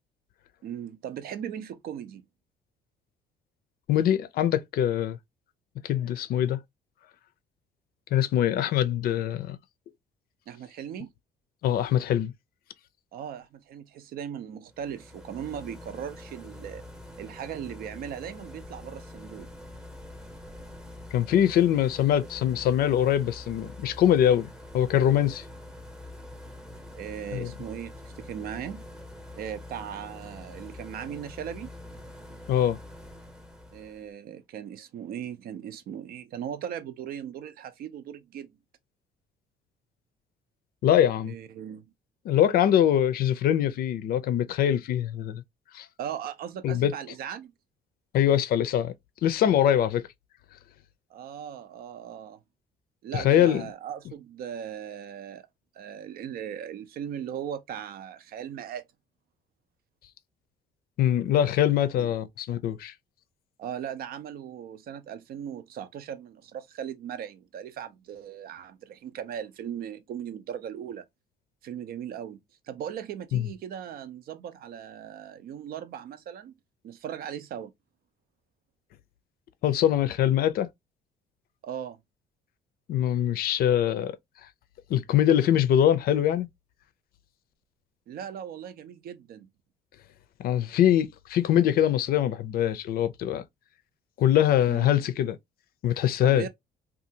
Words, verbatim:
مم. طب بتحب مين في الكوميدي؟ كوميدي عندك آه، اكيد اسمه ايه ده، كان اسمه ايه، احمد اه احمد حلمي. آه، احمد حلمي. اه احمد حلمي تحس دايما مختلف، وكمان ما بيكررش ال- الحاجه اللي بيعملها، دايما بيطلع بره الصندوق. كان في فيلم سمعت سم- سمع له قريب بس م- مش كوميدي قوي، هو كان رومانسي. آه اه اسمه ايه تفتكر معاه؟ آه بتاع اللي كان معاه منة شلبي. آه. آه كان اسمه ايه كان اسمه ايه كان هو طالع بدورين، دور الحفيد ودور الجد. لا يا عم، اه اللي هو كان عنده شيزوفرينيا فيه، اللي هو كان بيتخيل فيه آه، قصدك اسف على البت. الازعاج. ايوه اسف على الاسعاف، لسه سامعه قريب على فكره. اه اه اه لا ده تخيل. انا اقصد آه آه ال- الفيلم اللي هو بتاع خيال مآتة. مم، لا خيال مات ما سمعتوش. اه لا ده عمله سنة ألفين وتسعتاشر من اخراج خالد مرعي وتأليف عبد عبد الرحيم كمال، فيلم كوميدي من الدرجة الاولى. فيلم جميل قوي. طب بقول لك ايه، ما تيجي مم. كده نظبط على يوم الاربع مثلا نتفرج عليه سوا. خلصانه من خيال مآتة. اه م- مش آه، الكوميديا اللي فيه مش بدوران حلو يعني. لا لا والله جميل جدا. يعني في في كوميديا كده مصريه ما بحبهاش، اللي هو بتبقى كلها هلس كده، ما طب بتحسهاش. ايه